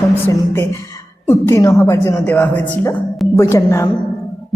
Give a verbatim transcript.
শ্রেণীতে উত্তীর্ণ হবার জন্য দেওয়া হয়েছিল। বইটার নাম